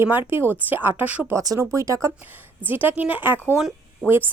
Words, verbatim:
MRP হচ্ছে আঠাশশো পঁচানব্বই টাকা, যেটা কিনা এখন ওয়েবসাইট